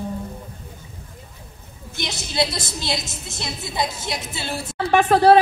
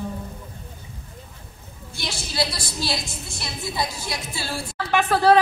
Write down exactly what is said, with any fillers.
Wiesz, ile to śmierci tysięcy takich jak ty ludzi? Ambasadora